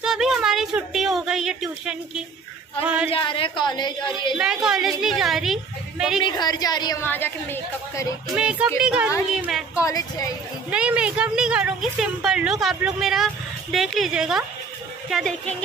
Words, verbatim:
तो अभी हमारी छुट्टी हो गई है ट्यूशन की और जा रहे हैं कॉलेज। और ये मैं कॉलेज नहीं जा रही, मेरी घर जा रही है, वहाँ जाके मेकअप करेगी। मेकअप नहीं करूँगी मैं, कॉलेज जाएगी। नहीं मेकअप नहीं करूँगी, सिंपल लुक। आप लोग मेरा देख लीजिएगा। क्या देखेंगे?